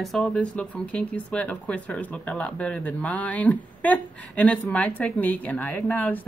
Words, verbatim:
I saw this look from Kinky Sweat. Of course, hers looked a lot better than mine. And it's my technique, and I acknowledge